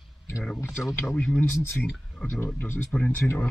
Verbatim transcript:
Ja, da musst du aber, glaube ich, Münzen ziehen. Also das ist bei den zehn Euro.